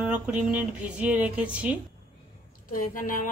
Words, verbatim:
পনেরো কুড়ি মিনিট ভিজিয়ে রেখেছি। তো এখানে আমার